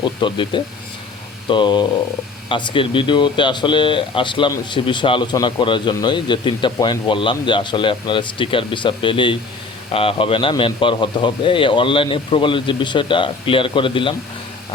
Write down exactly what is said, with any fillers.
উত্তর দিতে। তো আজকের ভিডিওতে আসলে আসলাম সে বিষয়ে আলোচনা করার জন্যই, যে তিনটা পয়েন্ট বললাম যে আসলে আপনারা স্টিকার ভিসা পেলেই হবে না, ম্যান পাওয়ার হতে হবে। এই অনলাইন অ্যাপ্রুভালের যে বিষয়টা ক্লিয়ার করে দিলাম।